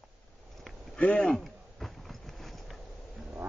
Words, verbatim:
Yeah.